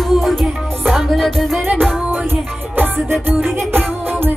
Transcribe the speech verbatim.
दूर ये सांभला दे मेरा नूर ये दस दे दूर ये क्यों मैं